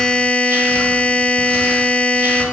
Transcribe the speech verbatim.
(no speech)